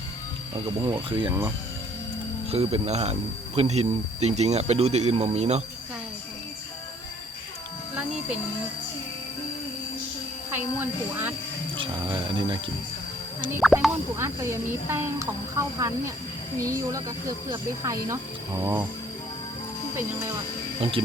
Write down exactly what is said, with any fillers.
มันก็บ่ฮู้ว่าคือหยังเนาะคือเป็นอาหารพื้นถิ่นจริงๆอ่ะไปดูที่อื่นบ่มีเนาะใช่ๆแล้วนี่เป็นไข่ม้วนปูอัดใช่อันนี้น่ากินอันนี้ไข่ม้วนปูอัดก็จะมีแป้งของข้าวพันธุ์เนี่ยมีอยู่แล้วก็เกลือๆด้วยไข่เนาะอ๋อมันเป็นยังไงวะต้องกิน